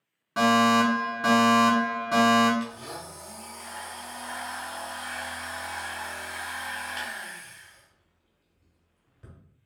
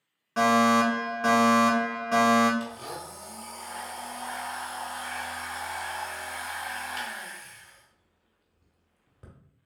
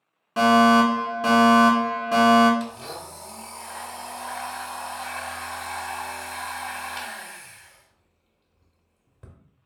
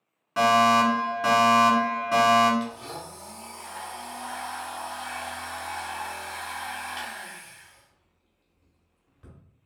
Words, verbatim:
(no speech)